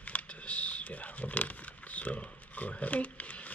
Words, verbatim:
This, yeah, we'll do it. So go ahead. Okay.